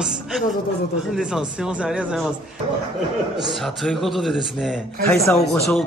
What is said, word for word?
どうぞどうぞどうぞ。すんでさん、すいません、ありがとうございます。さあ、ということでですね、解散をご紹